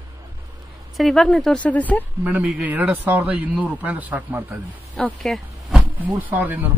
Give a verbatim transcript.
Sir ಇವಾಗ ನೀವು ತೋರಿಸೋದು ಸರ್ ಮೇಡಮ್ ಈಗ ಎರಡ್ ಸಾವಿರದ ಇನ್ನೂರು ರೂಪಾಯಿಂದ ಸ್ಟಾರ್ಟ್ ಮಾಡ್ತಾ ಇದೀವಿ. ಓಕೆ ಮೂರ್ ಸಾವಿರದ ಇನ್ನೂರು